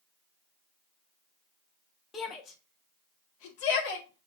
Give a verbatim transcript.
Damn it! Damn it!